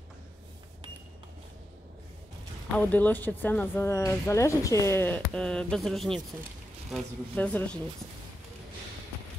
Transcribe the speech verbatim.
A u ilości cena zależy, czy bez różnicy? Bez różnicy. Bez różnicy.